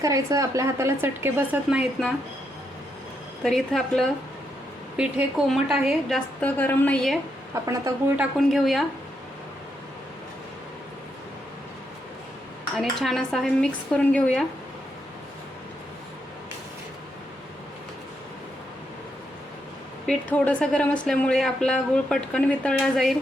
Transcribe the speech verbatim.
करायचं, आपल्या हाताला चटके बसत नाहीत ना. तर इथं आपलं पीठ हे कोमट आहे, जास्त गरम नाही आहे. आपण आता गूळ टाकून घेऊया आणि छान असं हे मिक्स करून घेऊया. पीठ थोडंसं गरम असल्यामुळे आपला गूळ पटकन वितळला जाईल.